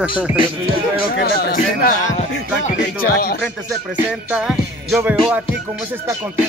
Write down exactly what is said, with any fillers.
Yo veo que representa, Blanquilito aquí frente se presenta. Yo veo aquí cómo se está contento.